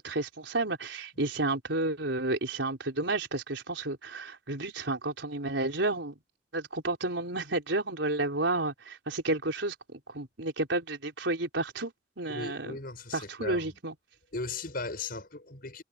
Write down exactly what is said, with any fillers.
responsable et c'est un peu euh, et c'est un peu dommage parce que je pense que le but, enfin, quand on est manager, on- notre comportement de manager, on doit l'avoir. euh, enfin, c'est quelque chose qu'on qu'on est capable de déployer partout, Oui, euh, oui, non, ça c'est partout clair. logiquement. Et aussi, bah, c'est un peu compliqué